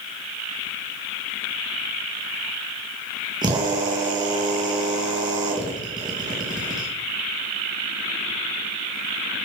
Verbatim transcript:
(no speech)